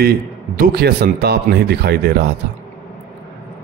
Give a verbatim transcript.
दुख या संताप नहीं दिखाई दे रहा था।